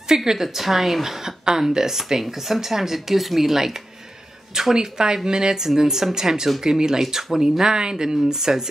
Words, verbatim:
figure the time on this thing, because sometimes it gives me like twenty-five minutes, and then sometimes it'll give me like twenty-nine, and it says